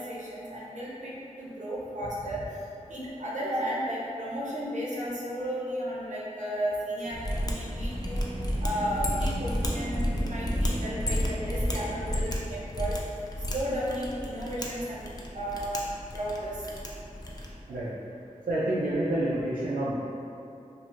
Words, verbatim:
organizations and help it to grow faster. In other hand, like promotion based on solely on like uh, seniority may lead to uh, key position might be held by the less capable employees, slow downing innovations and uh, progress. Right. So I think given the limitation of